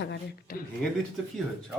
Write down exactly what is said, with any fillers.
একটা ভেঙে দিচ্ছি তো কি হচ্ছে?